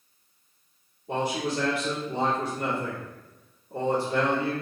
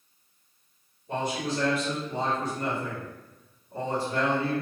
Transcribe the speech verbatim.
While she was absent, life was nothing. All its value